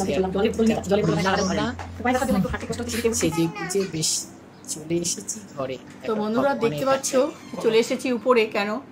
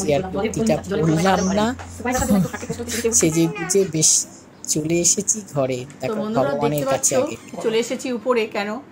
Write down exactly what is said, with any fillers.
বললাম না সেজে গুজে বেশ চলে এসেছি ঘরে। তো বন্ধুরা দেখতে পাচ্ছ চলে এসেছি উপরে। কেন